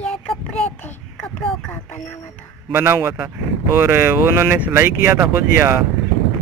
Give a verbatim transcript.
ये कपड़े थे, कपड़ों का बना हुआ था बना हुआ था और वो उन्होंने सिलाई किया था खुद या